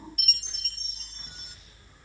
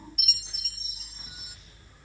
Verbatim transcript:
(no speech)